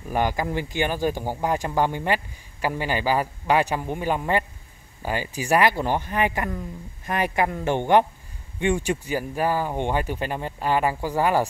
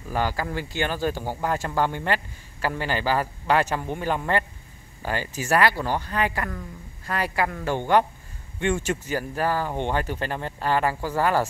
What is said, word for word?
là căn bên kia nó rơi tổng cộng ba trăm ba mươi mét, căn bên này ba trăm bốn mươi lăm mét. Đấy, thì giá của nó hai căn hai căn đầu góc view trực diện ra hồ hai mươi tư phẩy năm mét A đang có giá là